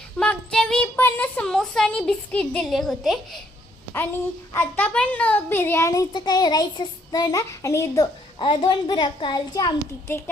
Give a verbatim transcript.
मागच्या वेळी पण समोसा आणि बिस्किट दिले होते आणि आता पण बिर्याणीचं काही राईस असतं ना आणि दो दोन प्रकारचे आमटी ते